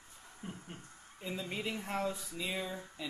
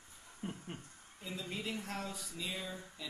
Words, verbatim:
In the meeting house near and